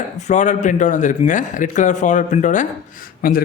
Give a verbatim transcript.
Floral பிரிண்டோட வந்துருக்குங்க. Red colour floral பிரிண்டோட வந்துருக்கு.